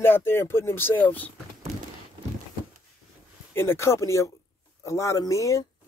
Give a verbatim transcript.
out there and putting themselves in the company of a lot of men